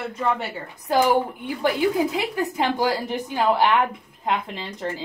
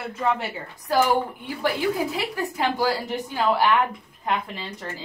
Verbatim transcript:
draw bigger. So you, but you can take this template and just, you know, add half an inch or an inch.